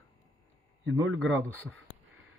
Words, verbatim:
и ноль градусов.